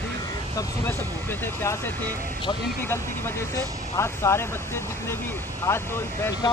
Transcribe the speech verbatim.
सब सुबह से भूखे थे, प्यासे थे और इनकी गलती की वजह से आज सारे बच्चे जितने भी आज जो